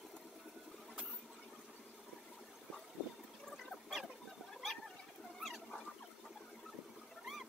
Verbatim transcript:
(no speech)